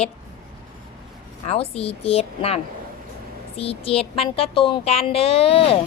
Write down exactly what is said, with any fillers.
เอาสี่เจ็ดนั่นสี่เจ็ดมันก็ตรงกันเด้อ